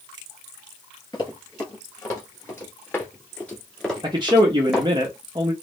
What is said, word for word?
I could show it you in a minute, only